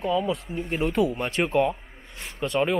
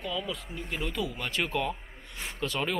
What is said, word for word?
có một những cái đối thủ mà chưa có. Cửa sổ điều